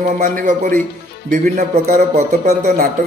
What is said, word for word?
मानिबा परी विभिन्न प्रकार पथप्रांत नाटक